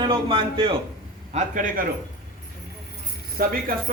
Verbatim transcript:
लोग मानते हो? हाथ खड़े करो। सभी कस्टमर